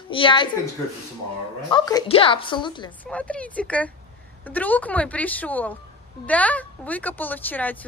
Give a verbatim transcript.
Яйца. Tomorrow, right? Окей, okay. yeah, абсолютно. Смотрите-ка, друг мой пришел. Да, выкопала вчера.